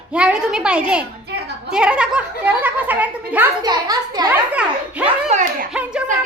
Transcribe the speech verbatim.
ह्यावेळी तुम्ही पाहिजे चेहरा दाखवा चेहरा दाखवा सगळ्यांना तुम्ही